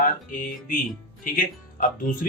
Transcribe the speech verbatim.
R A B, ठीक है। अब दूसरी